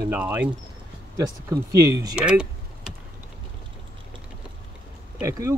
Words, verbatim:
nine, just to confuse you. Yeah,